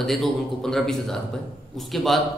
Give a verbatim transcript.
दे दो उनको पंद्रह बीस हजार रुपए। उसके बाद